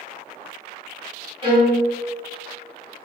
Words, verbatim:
(no speech)